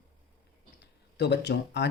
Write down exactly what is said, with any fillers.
तो बच्चों आज